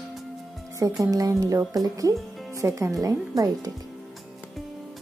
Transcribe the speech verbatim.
Second line లోపలికి, second line బయటికి.